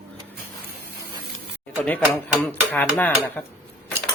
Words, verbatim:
ตอนนี้กำลังทำคานหน้านะครับ